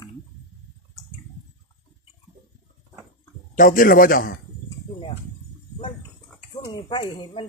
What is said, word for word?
เจ้ากินแล้วบ่เจ้าฮะกินแล้วมันช่วงนี้ไฟเห็นมัน